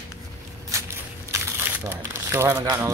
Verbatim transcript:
Right, still haven't gotten all